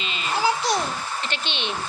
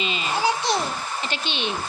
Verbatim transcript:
এটা কি